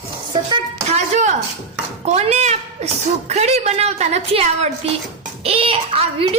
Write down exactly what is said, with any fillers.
સતત થાજો. કોને સુખડી બનાવતા નથી આવડતી એ આ વિડીયો